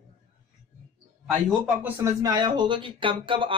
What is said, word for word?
I hope आपको समझ में आया होगा कि कब कब